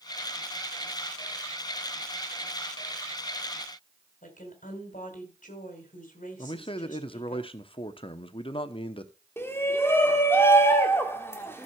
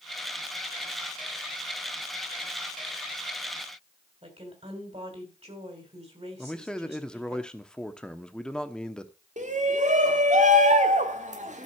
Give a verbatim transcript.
like an unbodied joy whose race When we say that it is a relation of four terms, we do not mean that